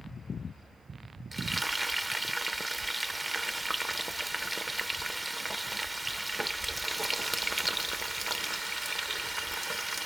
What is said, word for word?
(no speech)